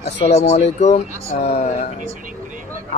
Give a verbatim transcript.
আসসালামু আলাইকুম।